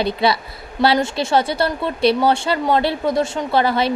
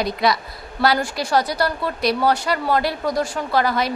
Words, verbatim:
নাগরিকরা মানুষকে সচেতন করতে মশার মডেল প্রদর্শন করা হয়।